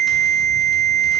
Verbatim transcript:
(no speech)